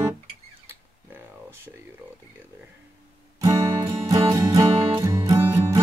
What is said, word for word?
Now I'll show you it all together.